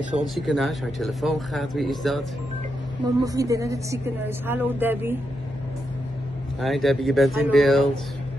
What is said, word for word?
Is van het ziekenhuis, haar telefoon gaat, wie is dat? Mijn vriendin in het ziekenhuis. Hallo Debbie. Hi Debbie, je bent Hallo. in beeld.